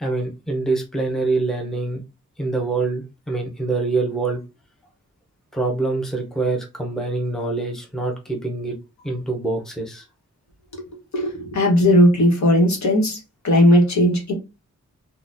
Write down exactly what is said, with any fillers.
I mean, in disciplinary learning in the world, I mean, in the real world, problems require combining knowledge, not keeping it into boxes. Absolutely. For instance, climate change